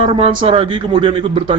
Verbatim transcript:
Armansa Ragi kemudian ikut bertanya